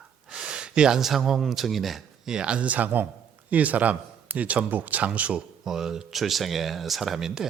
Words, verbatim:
이 안상홍 증인의 이 안상홍 이 사람 이 전북 장수 어, 출생의 사람인데